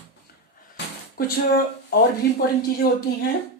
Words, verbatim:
कुछ और भी इम्पोर्टेंट चीज़ें होती हैं